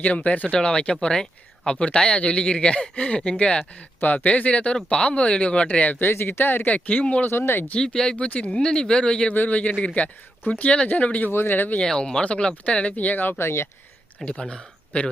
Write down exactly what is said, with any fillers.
நம்ம பேர் சுட்டவெல்லாம் வைக்க போகிறேன் அப்படி தாயா சொல்லிக்கிருக்கேன். எங்கே இப்போ பேசுகிறே தவிர பாம்பை எழுத மாட்டேறியா, பேசிக்கிட்டா இருக்கா. கீமோட சொன்னேன் ஜிபி ஆகி போச்சு, இன்னும் நீ பேர் வைக்கிற பேர் வைக்கிறேன்னு இருக்கா. குட்டியெல்லாம் ஜன பிடிக்க போகுதுன்னு நினைப்பீங்க, அவங்க மனசுக்குள்ளே அப்படி தான் நினைப்பீங்க. கவலைப்படாதீங்க, கண்டிப்பாண்ணா.